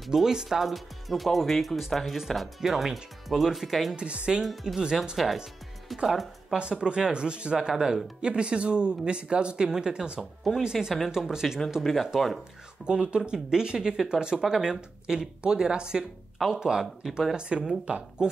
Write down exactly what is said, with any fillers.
do estado no qual o veículo está registrado. Geralmente, o valor fica entre cem e duzentos reais. E claro, passa por reajustes a cada ano. E é preciso, nesse caso, ter muita atenção. Como o licenciamento é um procedimento obrigatório, o condutor que deixa de efetuar seu pagamento, ele poderá ser autuado, ele poderá ser multado.